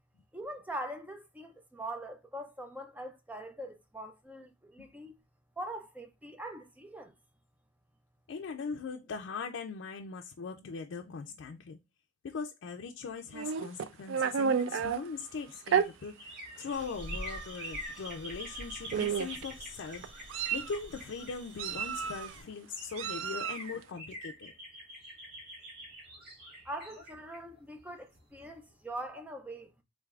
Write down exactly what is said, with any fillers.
Even challenges seemed smaller because someone else carried the responsibility for our safety and decisions. In adulthood, the heart and mind must work together constantly because every choice has consequences, and even small mistakes can ripple through our work or to our relationship and sense of self, making the freedom we once felt feel so heavier and more complicated. As a children, we could experience joy in a way